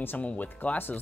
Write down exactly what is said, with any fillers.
someone with glasses